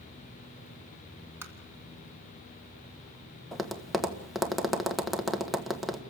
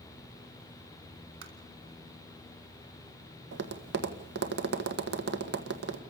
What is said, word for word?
(no speech)